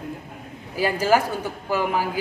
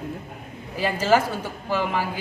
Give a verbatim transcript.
Yang jelas untuk pemanggilan